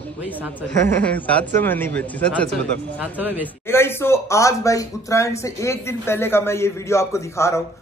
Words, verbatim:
वही सात सौ सात सौ में नहीं बेची, सच सच बताओ। सात सौ में बेची। सो आज भाई उत्तरायण से एक दिन पहले का मैं ये वीडियो आपको दिखा रहा हूँ।